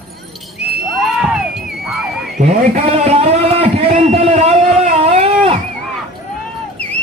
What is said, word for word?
కేకలు రావాలా, కేరింతలు రావాలా?